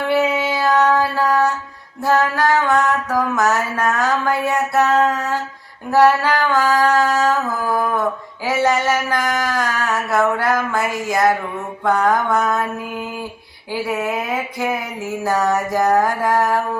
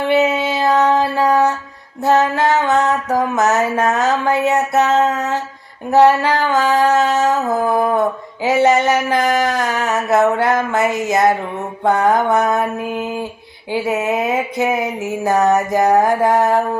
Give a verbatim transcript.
वे आना धनवा तुम्हार नाम यका गनवा हो ए ललना गौरा मैया रूपावानी रे खेली ना जराऊ।